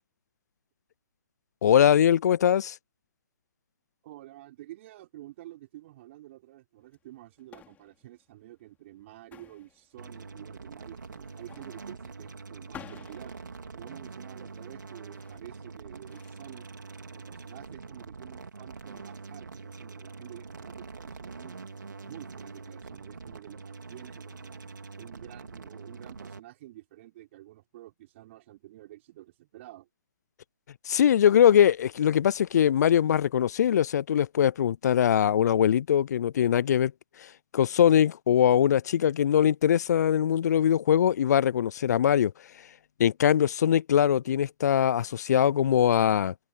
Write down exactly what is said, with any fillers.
Hola Daniel, ¿cómo estás? Hola, te quería preguntar lo que estuvimos hablando la otra vez. La verdad que estuvimos haciendo la comparación esa medio que entre Mario y Sonic. Y bueno, que Mario, hay gente que piensa que es como más popular. Pero vos mencionabas la otra vez que parece que el Sonic como personaje es como que tiene un fandom aparte, ¿no? Como que la gente que es fanática de Sonic es muy, muy fanática de Sonic. Es como que lo mantiene como un gran, un gran personaje, indiferente de que algunos juegos quizás no hayan tenido el éxito que se esperaba. Sí, yo creo que es que lo que pasa es que Mario es más reconocible, o sea, tú les puedes preguntar a un abuelito que no tiene nada que ver con Sonic o a una chica que no le interesa en el mundo de los videojuegos y va a reconocer a Mario. En cambio, Sonic, claro, tiene está asociado como a,